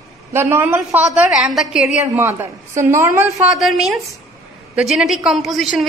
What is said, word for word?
the normal father and the carrier mother. So normal father means the genetic composition